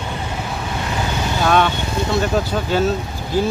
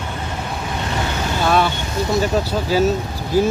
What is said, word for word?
প্রথম দেখতে পাচ্ছ